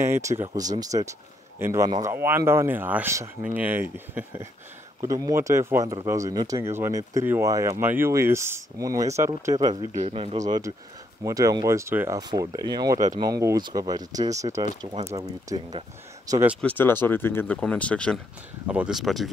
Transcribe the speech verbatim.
yaitika kuZim State and vanhu vakawanda vane hasha nenyaya iyi kuti mota ye four hundred thousand yotengeswa ne three wire ma-U S. Munhu wese ari kuteerera video ino ndoziva kuti mota yaungaisitoiafforda inyangoti hatinongoudzwa but tese tachitokwanisa kuitenga. So guys, please tell us what you think in the comment section about this particular